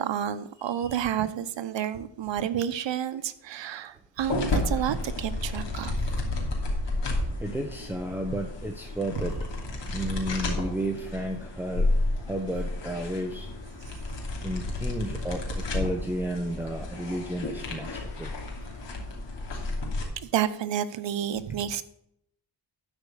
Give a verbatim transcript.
on all the houses and their motivations. Um, it's a lot to keep track of. It is, uh, but it's worth it. Mm, the way Frank Her- Herbert uh, waves in themes of ecology and uh, religion is masterful. Definitely, it makes